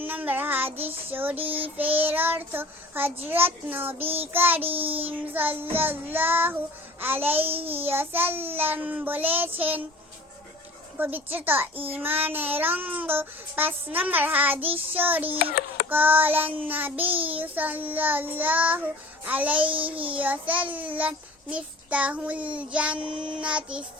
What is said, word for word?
নম্বর হাদিস শরীফের অর্থ হযরত নবী করিম সাল্লাল্লাহু আলাইহি ওয়াসাল্লাম বলেছেন, পবিত্রতা ঈমানের অঙ্গ। পাঁচ নম্বর হাদিস শরীফ قال النبي صلى الله عليه وسلم مفتاح الجنة